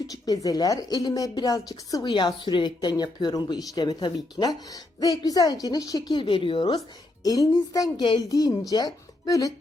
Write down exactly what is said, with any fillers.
Küçük bezeler, elime birazcık sıvı yağ sürerekten yapıyorum bu işlemi tabii ki ne. Ve güzelce şekil veriyoruz. Elinizden geldiğince böyle